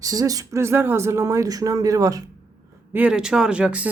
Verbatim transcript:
Size sürprizler hazırlamayı düşünen biri var. Bir yere çağıracak sizi.